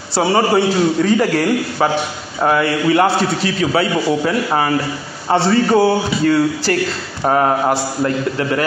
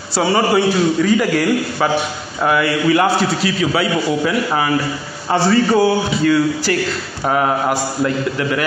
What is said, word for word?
So I'm not going to read again, but I will ask you to keep your Bible open, and as we go, you take uh, as like the